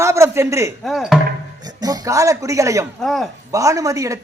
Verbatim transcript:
சென்று முக்கால குடிகளையும் பானுமதி இடத்தில்